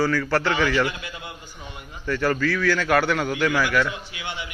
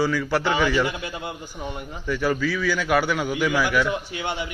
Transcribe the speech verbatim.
ਉਨੀ ਪੱਧਰ ਕਰੀ ਚੱਲ ਤੇ ਚਲ ਵੀਹ ਵੀ ਇਹਨੇ ਕੱਢ ਦੇਣਾ ਦੁੱਧ ਮੈਂ ਕਹਿ